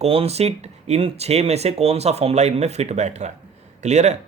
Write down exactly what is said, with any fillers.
कौन सी इन छः में से कौन सा फॉर्मूला इनमें फिट बैठ रहा है। क्लियर है।